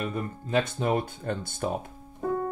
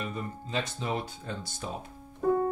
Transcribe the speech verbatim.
the next note and stop.